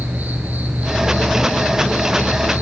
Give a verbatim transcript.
(no speech)